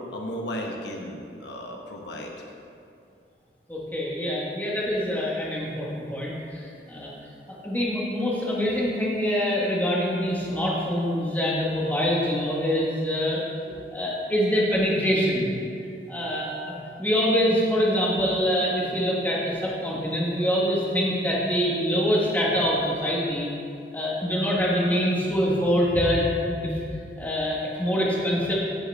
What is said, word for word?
a mobile can uh, provide. Okay, yeah, yeah, that is uh, an important point. Uh, the m- most amazing thing uh, regarding the smartphones and the mobiles, you know, is uh, uh, is their penetration. Uh, we always, for example, uh, if we look at the subcontinent, we always think that the lower strata of society uh, do not have the means to afford. Uh, if uh, it's more expensive